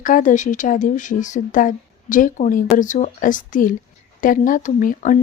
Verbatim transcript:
एकादशीच्या दिवशी सुद्धा जे कोणी गरजू असतील त्यांना तुम्ही अन्न